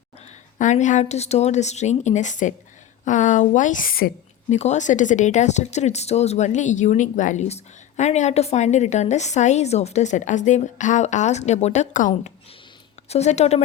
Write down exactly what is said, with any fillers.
and we have to store the string in a set. Uh, why set? Because it is a data structure, it stores only unique values, and we have to finally return the size of the set as they have asked about a count. So set automatically